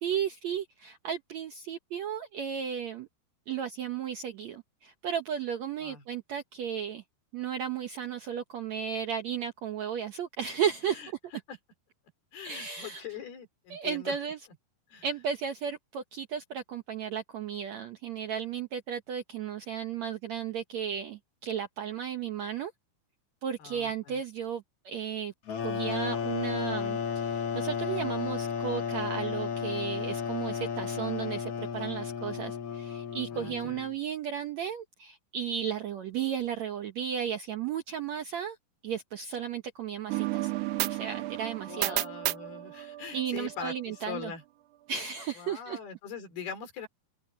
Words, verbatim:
Sí, sí, al principio, eh, lo hacía muy seguido, pero, pues, luego me di Ah. cuenta que no era muy sano solo comer harina con huevo y azúcar. Okey, entiendo. Entonces, empecé a hacer poquitas para acompañar la comida. Generalmente trato de que no sean más grande que que la palma de mi mano, porque Ah, okey. antes yo, eh, cogía una nosotros le llamamos coca a lo que es como ese tazón donde se preparan las cosas, y Ah, cogía entiendo. una bien grande y la revolvía, y la revolvía, y hacía mucha masa, y después solamente comía masitas. O sea, era demasiado. Guau. Y no me Sí, estaba para ti alimentando. sola. Guau, entonces, digamos que era